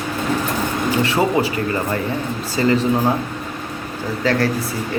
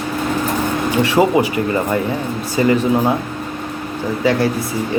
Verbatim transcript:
Show post এগুলো ভাই, হ্যাঁ, সেলের জন্য না, দেখাইতেছি।